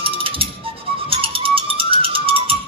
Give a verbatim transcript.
(no speech)